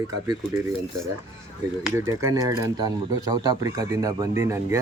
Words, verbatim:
Coffee ಕುಡೀರಿ ಅಂತಾರೆ. ಇದು ಇದು ಡೆಕ್ಕನ್ ಯಾರ್ಡ್ ಅಂತ ಅಂದ್ಬಿಟ್ಟು ಸೌತ್ ಆಫ್ರಿಕಾದಿಂದ ಬಂದು ನನಗೆ